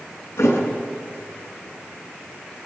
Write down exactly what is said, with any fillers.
(no speech)